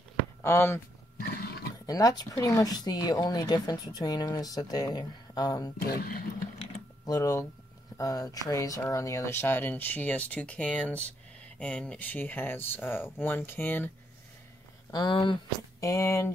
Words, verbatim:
Um, and that's pretty much the only difference between them, is that they, um, the little, uh, trays are on the other side, and she has two cans, and she has, uh, one can. Um, and